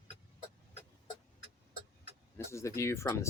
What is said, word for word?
This is the view from the